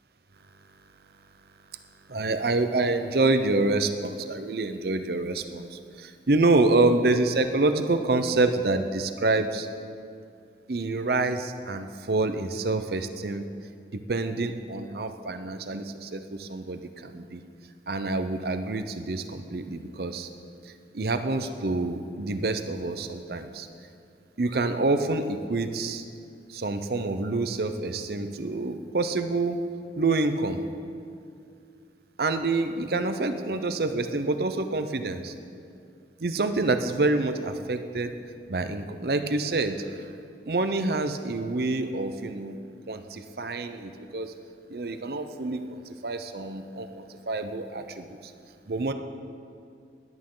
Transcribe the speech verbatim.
I, I, I enjoyed your response. I really enjoyed your response. You know, um, there's a psychological concept that describes a rise and fall in self-esteem depending on how financially successful somebody can be. And I would agree to this completely because it happens to the best of us sometimes. You can often equate some form of low self-esteem to possible low income, and it, it can affect not just self-esteem but also confidence. It's something that is very much affected by income. Like you said, money has a way of, you know, quantifying it, because you know you cannot fully quantify some unquantifiable attributes. But money